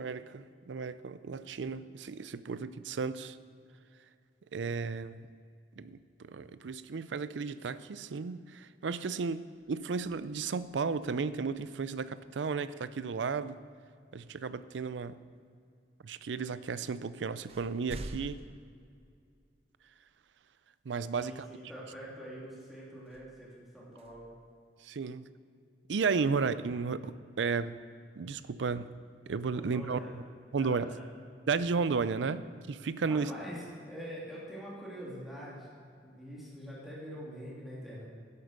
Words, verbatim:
América, da América Latina, esse, esse porto aqui de Santos. É, é por isso que me faz acreditar que sim. Eu acho que assim, influência de São Paulo também, tem muita influência da capital, né, que está aqui do lado. A gente acaba tendo uma. Acho que eles aquecem um pouquinho a nossa economia aqui, mas Sim, sim, basicamente. tá perto aí do centro, né? Centro de São Paulo. Sim. E aí, em Roraima, em Ro- é, desculpa, eu vou lembrar o- Rondônia. Rondônia. Cidade de Rondônia, né? Que fica no. est- Rapaz, é, eu tenho uma curiosidade, e isso já até virou meme na internet.